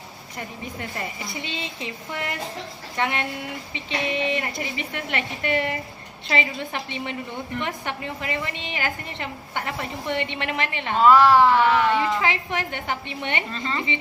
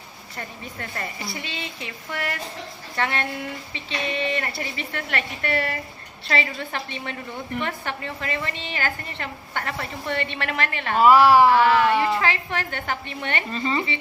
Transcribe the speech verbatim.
Cari bisnes eh. Actually, okay, first jangan fikir nak cari bisnes lah. Kita try dulu suplemen dulu. Hmm. Because supplement Forever ni rasanya macam tak dapat jumpa di mana-mana lah. Oh. Uh, you try first the supplement. Mm-hmm. If you